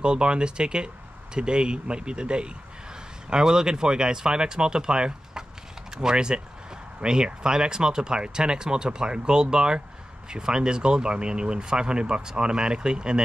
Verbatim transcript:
Gold bar on this ticket. Today might be the day. All right, we're looking for it, guys. five X multiplier. Where is it? Right here. five X multiplier, ten X multiplier, gold bar. If you find this gold bar, man, you win five hundred bucks automatically. And then